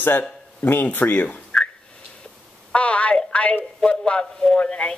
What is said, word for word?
that mean for you? Oh, I, I would love more than anything